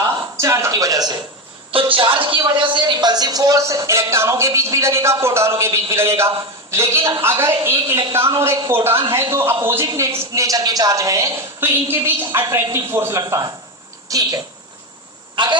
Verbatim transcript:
Charge की वजह से। तो चार्ज की वजह से रिपल्सिव फोर्स इलेक्ट्रॉनों के बीच भी लगेगा, प्रोटॉनों के बीच भी लगेगा। लेकिन अगर एक इलेक्ट्रॉन और एक प्रोटॉन है जो अपोजिट नेचर के चार्ज हैं तो इनके बीच अट्रैक्टिव फोर्स लगता है, ठीक है। अगर